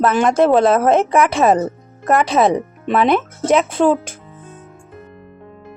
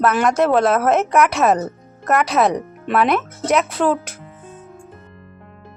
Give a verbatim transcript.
বাংলাতে বলা হয় কাঁঠাল। কাঁঠাল মানে জ্যাকফ্রুট।